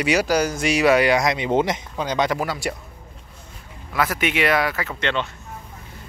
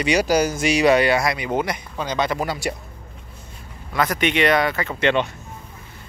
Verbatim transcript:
Vios G bài hai mươi bốn này, con này ba trăm bốn mươi lăm triệu. Lacetti kia cách cọc tiền rồi.